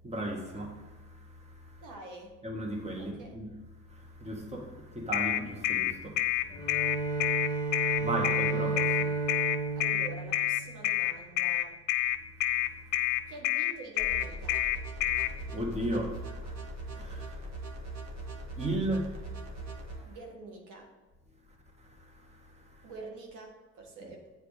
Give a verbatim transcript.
Bravissimo. Dai. È uno di quelli. Okay. Giusto? Titanic, giusto, giusto. Vai, poi la prossima. Allora, la prossima domanda. Chi ha dipinto il Guernica? Oddio. Il... Guernica. Guernica, forse